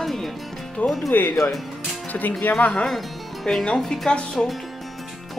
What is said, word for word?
linha. Todo ele, olha. Você tem que vir amarrando pra ele não ficar solto